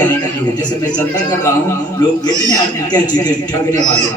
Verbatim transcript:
जैसे मैं चंदा कर रहा हूँ, लोग कितने आदमी क्या चिकन ठगने वाले